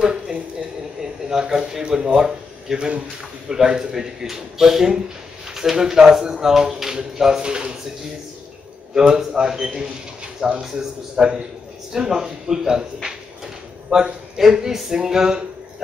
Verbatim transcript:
In, in, in our country were not given equal rights of education. But in several classes now, middle classes in cities, girls are getting chances to study. Still not equal chances. But every single